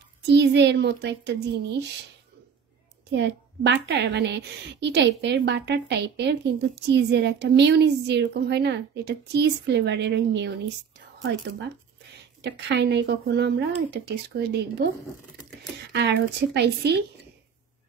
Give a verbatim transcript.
চিজের মতো একটা জিনিস, বাটার মানে ই টাইপের, বাটার টাইপের, কিন্তু চিজের একটা মেয়োনিজ যেরকম হয় না, এটা চিজ ফ্লেভারের ওই মেয়োনিজ হয়তো বা। এটা খাই নাই কখনো আমরা, এটা টেস্ট করে দেখব। আর হচ্ছে পাইছি